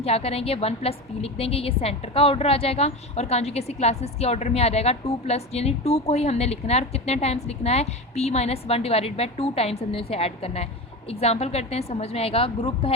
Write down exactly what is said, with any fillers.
क्या करेंगे, one plus P लिख देंगे, ये सेंटर का ऑर्डर आ जाएगा और कॉन्जुगेसी क्लासेस के ऑर्डर में आ जाएगा टू प्लस, यानी टू को ही हमने लिखना है और कितने टाइम्स लिखना है, P minus one divided by two times हमने उसे ऐड करना है। एग्जाम्पल करते हैं, समझ में आएगा। ग्रुप है